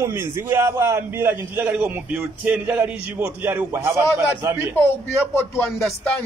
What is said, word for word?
Muminzi we abambira kintu kyagaliko mu built-in kyagali jibo tujali kugwa haba Zambia. So that people will be able to understand